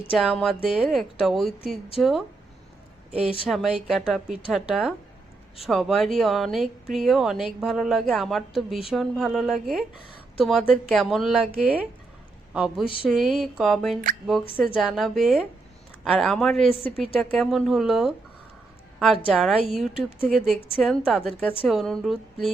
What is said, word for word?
এটা আমাদের একটা ঐতিহ্য। এই সেমাই কাটা পিঠাটা সবারই অনেক প্রিয়, অনেক ভালো লাগে। আমার তো ভীষণ ভালো লাগে। তোমাদের কেমন লাগে অবশ্যই কমেন্ট বক্সে জানাবে। আর আমার রেসিপিটা কেমন হলো, আর যারা ইউটিউব থেকে দেখছেন তাদের কাছে অনুরোধ, প্লিজ